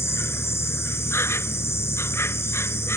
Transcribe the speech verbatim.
(no speech)